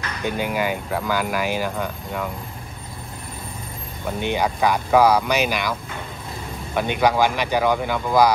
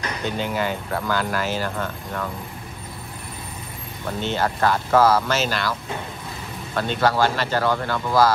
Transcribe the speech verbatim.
เป็นยังไงประมาณไหนนะฮะพี่น้องวันนี้อากาศก็ไม่หนาววันนี้กลางวันน่าจะร้อนพี่น้องเพราะว่า